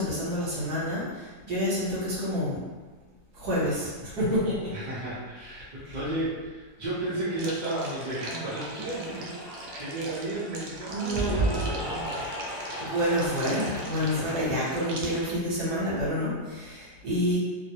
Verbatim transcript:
empezando la semana, yo ya siento que es como jueves. Oye, yo pensé que ya estábamos dejando a los viernes. Que era viernes. No. Bueno, fuera, bueno, fuera ya, como tiene el fin de semana, pero no. Y